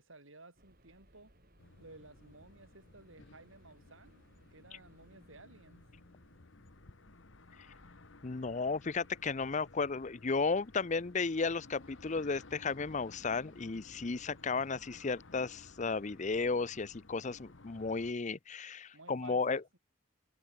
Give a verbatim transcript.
Salió hace un tiempo lo de las momias estas de Jaime Maussan, que eran momias de aliens. No, fíjate que no me acuerdo. Yo también veía los capítulos de este Jaime Maussan y sí sacaban así ciertas uh, videos y así cosas muy, muy como...